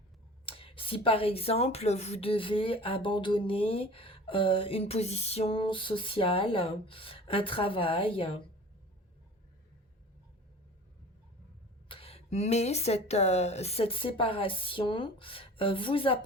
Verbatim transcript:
Si par exemple vous devez abandonner euh, une position sociale, un travail, mais cette, euh, cette séparation euh, vous apporte